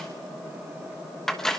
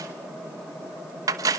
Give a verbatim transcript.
(no speech)